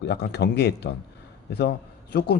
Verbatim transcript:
약간 경계했던, 그래서 조금